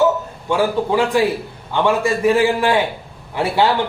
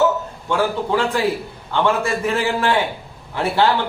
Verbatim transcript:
परंतु कोणाचंही आम्हाला त्यात देणं घेणं नाही. आणि काय